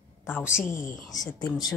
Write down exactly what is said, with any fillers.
tausi setim su